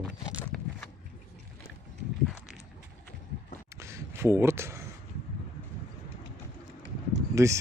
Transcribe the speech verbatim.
Форд. Десь